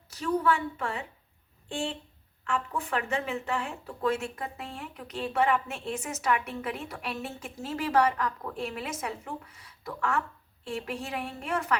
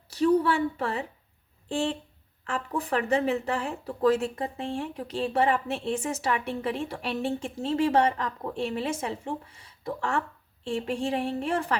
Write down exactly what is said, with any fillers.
Q one पर एक आपको फर्दर मिलता है तो कोई दिक्कत नहीं है, क्योंकि एक बार आपने ए से स्टार्टिंग करी तो एंडिंग कितनी भी बार आपको ए मिले सेल्फ लूप तो आप ए पे ही रहेंगे और